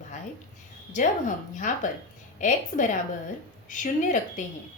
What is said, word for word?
भाई जब हम यहाँ पर x बराबर शून्य रखते हैं